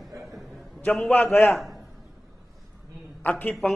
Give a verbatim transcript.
જમવા ગયા, આખી